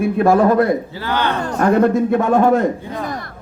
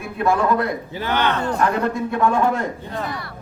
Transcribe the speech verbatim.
দিন কি ভালো হবে? আগামী দিন কি ভালো হবে?